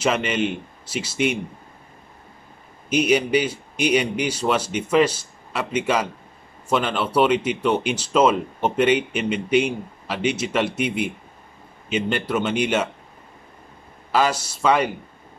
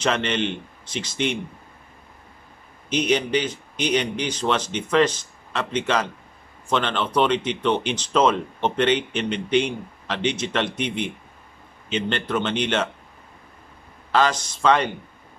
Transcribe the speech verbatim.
Channel sixteen. E M B, E M B was the first applicant for an authority to install, operate, and maintain a digital T V in Metro Manila, as filed